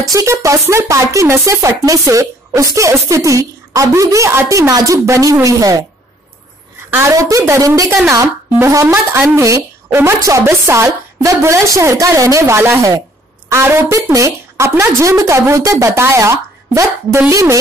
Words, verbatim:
बच्चे के personal part की नसें फटने से उसकी स्थिति अभी भी अति नाजुक बनी हुई है। आरोपी दरिंदे का नाम मोहम्मद अन है, उम्र चौबीस साल, वह बुलंदशहर का रहने वाला है। आरोपित ने अपना जुर्म कबूलते बताया वह दिल्ली में